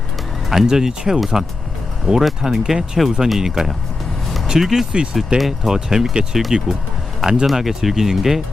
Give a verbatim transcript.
안전이 최우선, 오래 타는 게 최우선이니까요. 즐길 수 있을 때 더 재밌게 즐기고 안전하게 즐기는 게